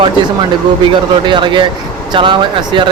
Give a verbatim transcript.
Watch చేసామండి గోపి గారితో. అలాగే చాలా ఎస్ఆర్